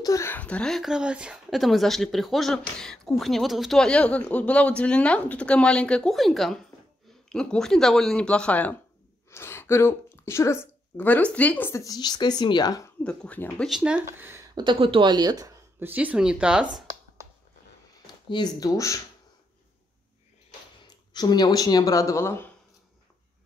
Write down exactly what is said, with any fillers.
Вторая кровать. Это мы зашли в прихожую. Кухня. Вот в туалет. Я была удивлена. Тут такая маленькая кухонька. Ну, кухня довольно неплохая. Говорю, еще раз говорю, среднестатистическая семья. Да, кухня обычная. Вот такой туалет. То есть есть унитаз. Есть душ. Что меня очень обрадовало.